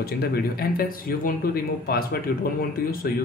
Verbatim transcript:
watching the video. And friends, you want to remove password, you don't want to use, so you